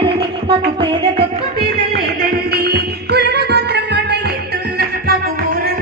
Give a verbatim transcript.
మాకు పేద గొప్ప పేద లేదండి. కులమ గోత్రం మాట ఎట్టున్న మాకు ఊరంతా